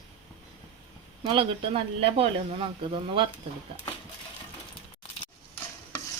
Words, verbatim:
മുളകിട്ട് നല്ല പോലെ ഒന്ന് നമുക്ക് ഇതൊന്ന് വറുത്തെടുക്കാം.